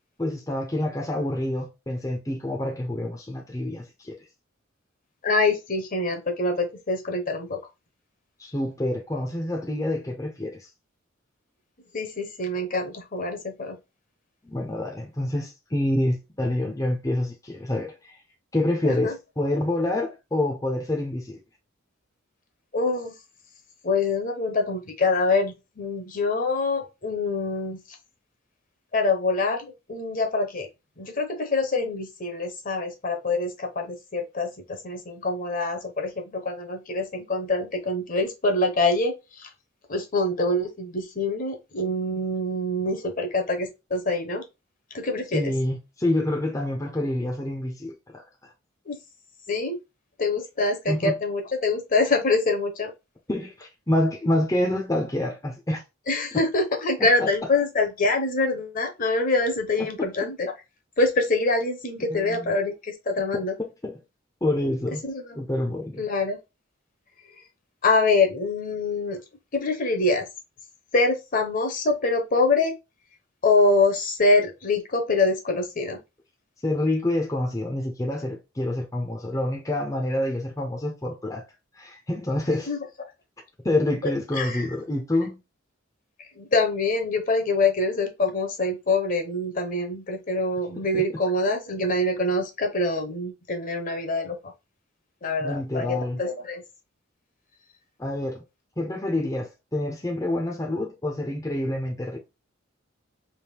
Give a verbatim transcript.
Pues estaba aquí en la casa aburrido, pensé en ti como para que juguemos una trivia si quieres. Ay, sí, genial, porque me apetece desconectar un poco. Súper, ¿conoces esa trivia de qué prefieres? Sí, sí, sí, me encanta jugar ese juego. Bueno, dale, entonces, y dale, yo, yo empiezo si quieres. A ver, ¿qué Ajá. prefieres? ¿Poder volar o poder ser invisible? Uf, pues es una pregunta complicada. A ver, yo, mm, claro, volar, mm, ¿ya para qué? Yo creo que prefiero ser invisible, ¿sabes? Para poder escapar de ciertas situaciones incómodas o, por ejemplo, cuando no quieres encontrarte con tu ex por la calle, pues pum, te vuelves invisible y ni se percata que estás ahí, ¿no? ¿Tú qué prefieres? Sí, sí, yo creo que también preferiría ser invisible, la verdad. ¿Sí? ¿Te gusta escaquearte mucho? ¿Te gusta desaparecer mucho? Más que, más que eso, stalkear. Así. Claro, también puedes stalkear, es verdad. Me había olvidado ese detalle importante. Puedes perseguir a alguien sin que te vea para ver qué está tramando. Por eso, Eso es una... súper bueno. Claro. A ver, mm, ¿qué preferirías? ¿Ser famoso pero pobre o ser rico pero desconocido? Ser rico y desconocido, ni siquiera ser, quiero ser famoso. La única manera de yo ser famoso es por plata. Entonces, ser rico y desconocido. ¿Y tú? También, yo para qué voy a querer ser famosa y pobre, Mm, también prefiero vivir cómoda sin que nadie me conozca, pero mm, tener una vida de lujo, la verdad, para qué Literal. tanto estrés. A ver, ¿qué preferirías? ¿Tener siempre buena salud o ser increíblemente rico?